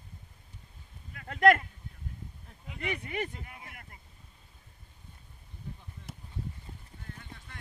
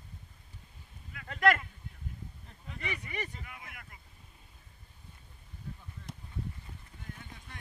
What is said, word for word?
Elder! Easy, easy!